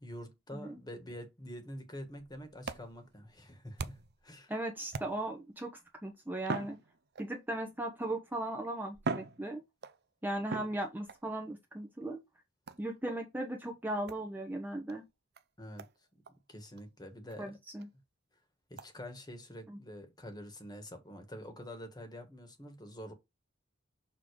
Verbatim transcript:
Hı hı. Yurtta be, be- diyetine dikkat etmek demek aç kalmak demek. Evet işte o çok sıkıntılı yani. Gidip de mesela tavuk falan alamam sürekli. Yani hem yapması falan da sıkıntılı. Yurt yemekleri de çok yağlı oluyor genelde. Evet, kesinlikle. Bir Spor de için. e, çıkan şey Hı. sürekli kalorisini hesaplamak. Tabii o kadar detaylı yapmıyorsunuz da zor